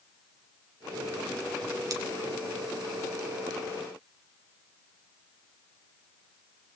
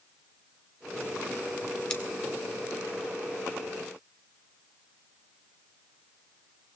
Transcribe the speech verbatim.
(no speech)